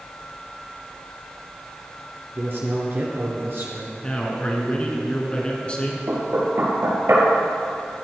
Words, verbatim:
Yes, now I'm getting all this right now. Are you ready to hear what I have to say?